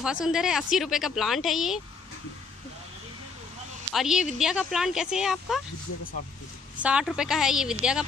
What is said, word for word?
बहुत सुंदर है। अस्सी रुपए का प्लांट है ये। और ये विद्या का प्लांट कैसे है आपका? विद्या का साठ रुपए साठ रुपए का है ये विद्या का